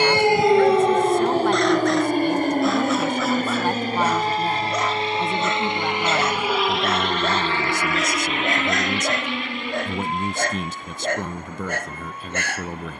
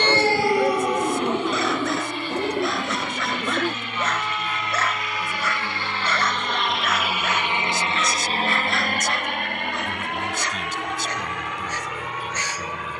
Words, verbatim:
Schemes could explain the birth of their initial